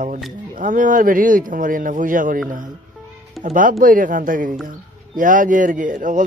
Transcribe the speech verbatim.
আমি আমার বেটি হইতাম পারি না, পয়সা করি না। আর বাপ বই রে কান্তা গিরি যান ইয়া গের গের